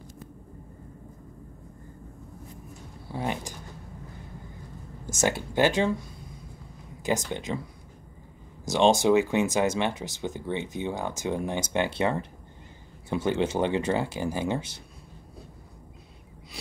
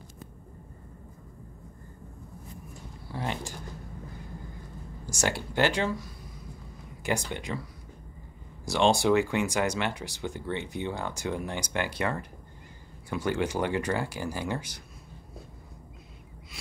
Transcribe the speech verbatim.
Alright, the second bedroom, guest bedroom, is also a queen-size mattress with a great view out to a nice backyard, complete with luggage rack and hangers.